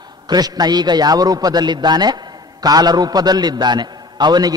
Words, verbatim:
ಕೃಷ್ಣ ಈಗ ಯಾವ ರೂಪದಲ್ಲಿದ್ದಾನೆ? ಕಾಲರೂಪದಲ್ಲಿದ್ದಾನೆ. ಅವನಿಗೆ